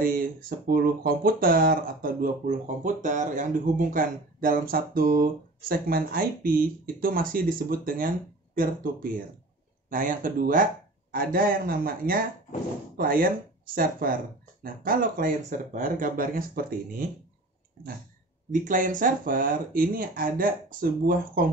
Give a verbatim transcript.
dari sepuluh komputer atau dua puluh komputer yang dihubungkan dalam satu segmen I P itu masih disebut dengan peer-to-peer. Nah, yang kedua ada yang namanya client server. Nah, kalau client server gambarnya seperti ini. Nah, di client server ini ada sebuah komputer